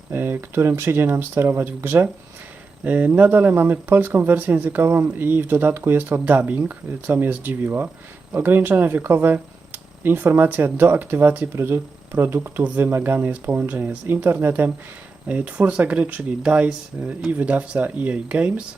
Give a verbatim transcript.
którym przyjdzie nam sterować w grze. Na dole mamy polską wersję językową i w dodatku jest to dubbing, co mnie zdziwiło. Ograniczenia wiekowe, informacja do aktywacji produ produktu wymagane jest połączenie z internetem. Twórca gry, czyli DICE i wydawca E A Games.